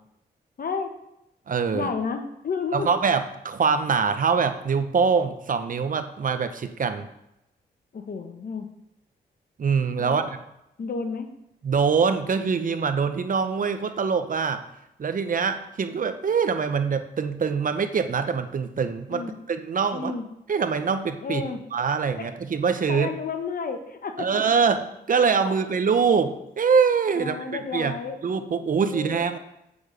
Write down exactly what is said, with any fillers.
ใช่เออใหญ่นะ แล้วก็แบบความหนาเท่าแบบนิ้วโป้งสองนิ้วมามาแบบชิดกันโอ้โหอืมแล้วว่า โดนไหมโดนก็คือฮิมอ่ะโดนที่น่องเว้ยโคตรตลกอ่ะแล้วทีเนี้ยฮิมก็แบบเอ๊ะทำไมมันแบบตึงๆมันไม่เจ็บนะแต่มันตึงๆมันอืมตึงๆน่องวะอืมเอ๊ะทำไมน่องเเปียกๆออวะอะไรอย่างเงี้ยก็คิดว่าชื้นทำไมมันเมื่อย เออก็เลยเอามือไปลูบเอ๊ะ อ่าทำไมเรียบร้อเปียกยๆลูบปุ๊บอู้สีแดง